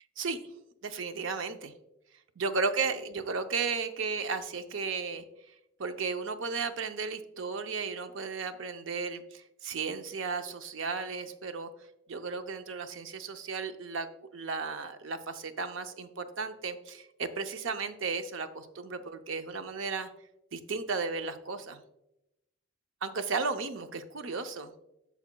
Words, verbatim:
Sí, definitivamente. Yo creo que yo creo que que así es que porque uno puede aprender historia y uno puede aprender ciencias sociales, pero yo creo que dentro de la ciencia social la cu la la faceta más importante es precisamente eso, la costumbre, porque es una manera distinta de ver las cosas, aunque sea lo mismo, que es curioso.